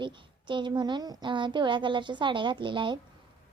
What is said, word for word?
Change म्हणून पिवळ्या कलरच्या साड्या घातलेल्या आहेत.